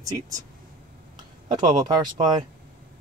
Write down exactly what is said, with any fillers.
seats, a twelve volt power supply,